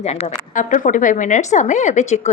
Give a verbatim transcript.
ଜାଣିବା ପାଇଁ। After forty five minutes ଆମେ ଏବେ ଚେକ୍